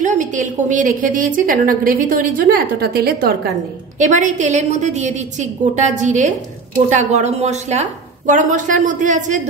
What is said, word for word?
আমি তেল কমিয়ে রেখে দিয়েছি, কেননা গ্রেভি তৈরির জন্য এতটা তেলের দরকার নেই। এবার এই তেলের মধ্যে দিয়ে দিচ্ছি গোটা জিরে, গোটা গরম মশলা। গরম মশলার মধ্যে আছে